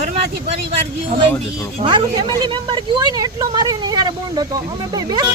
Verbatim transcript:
ઘરમાંથી પરિવાર ગયો હોય, મારું ફેમિલી મેમ્બર ગયું હોય ને એટલો મારે એને યાર બોન્ડ હતો. અમે બે